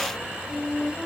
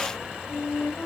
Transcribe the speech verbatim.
(no speech)